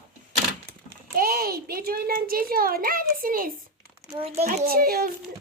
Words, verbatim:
Hey Beco ile Ceco neredesiniz? Buradayım. Açıyoruz.